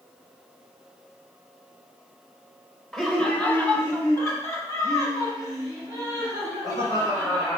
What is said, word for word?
(no speech)